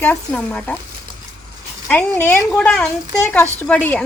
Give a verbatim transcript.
ఎక్కేస్తుంది అన్నమాట. అండ్ నేను కూడా అంతే కష్టపడి